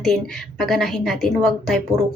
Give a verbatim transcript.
natin, paganahin natin, huwag tayo puro